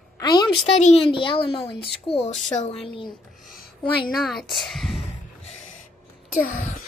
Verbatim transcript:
I am studying in the Alamo in school, so, I mean, why not? Duh.